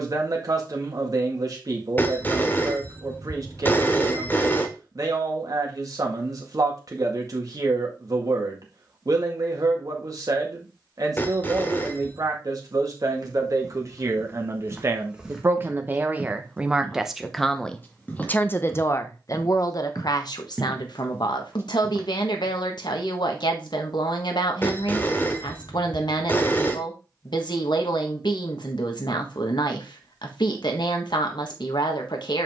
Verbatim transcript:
then the custom of the English people that when a clerk or priest came to his council, they all at his summons flocked together to hear the word, willingly heard what was said, and still more willingly practiced those things that they could hear and understand. "We've broken the barrier," remarked Esther calmly. He turned to the door, then whirled at a crash which sounded from above. "Did Toby Vanderveiler tell you what Ged's been blowing about, Henry?" asked one of the men at the table, busy ladling beans into his mouth with a knife, a feat that Nan thought must be rather precarious.